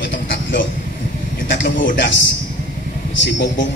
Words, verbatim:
Itong tatlo. Yung tatlong hudas. Si Bongbong